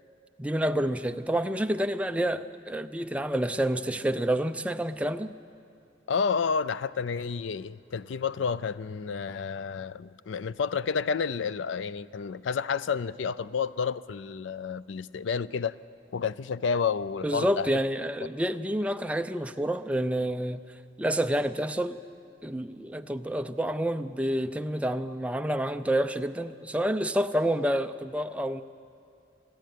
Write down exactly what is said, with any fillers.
دي من اكبر المشاكل. طبعا في مشاكل تانية بقى اللي هي آه، بيئه العمل نفسها، المستشفيات وكده. اظن انت سمعت عن الكلام ده. اه اه آه، ده حتى انا ي- كان في فتره، كان آه، م- من فتره كده كان ال... ال- يعني كان كذا حادثه ان في اطباء اتضربوا في ال... في الاستقبال وكده، وكان في شكاوى والحوار بالظبط اتقفل. يعني آه، دي, دي من اكتر الحاجات المشهوره، لان آه، للاسف يعني بتحصل. الأطب- الاطباء عموما بيتم تعام- معامله معاهم بطريقه وحشه جدا، سواء الاستاف عموما بقى اطباء او